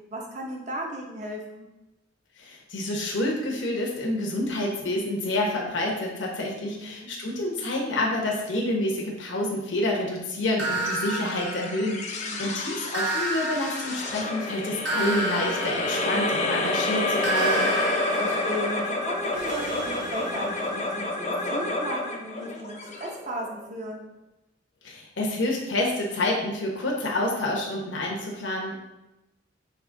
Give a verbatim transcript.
Was kann Ihnen dagegen helfen? Dieses Schuldgefühl ist im Gesundheitswesen sehr verbreitet tatsächlich. Studien zeigen aber, dass regelmäßige Pausen Fehler reduzieren und die Sicherheit erhöhen. Wenn Teams offen über Belastung sprechen, fällt es allen leichter, entspannt und engagiert zu bleiben. Verstehe. Kann denn solche Gespräche auch wirklich zu Zusammenhalten in richtigen Stressphasen führen? Es hilft, feste Zeiten für kurze Austauschrunden einzuplanen.